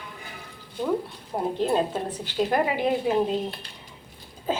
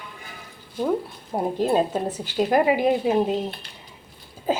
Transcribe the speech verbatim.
మనకి నెత్తళ్ళ sixty five ready అయిపోయింది.